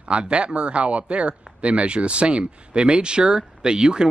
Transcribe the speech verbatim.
On that Merhow up there, they measure the same. They made sure that you can